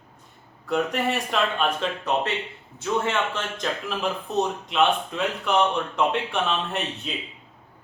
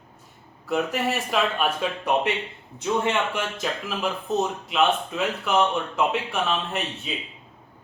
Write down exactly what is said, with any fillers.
करते हैं स्टार्ट आज का टॉपिक, जो है आपका chapter number four class twelfth का, और टॉपिक का नाम है ये